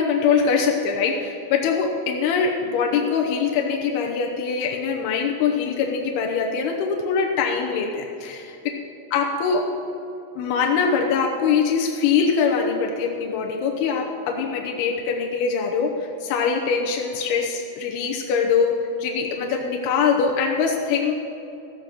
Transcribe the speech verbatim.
Control कर सकते हो, राइट? बट जब वो इनर बॉडी को हील करने की बारी आती है या इनर माइंड को हील करने की बारी आती है ना, तो वो थोड़ा टाइम लेता है। बिक- आपको मानना पड़ता है, आपको ये चीज़ फ़ील करवानी पड़ती है अपनी बॉडी को कि आप अभी मेडिटेट करने के लिए जा रहे हो, सारी टेंशन, स्ट्रेस रिलीज़ कर दो, रिली मतलब निकाल दो एंड बस थिंक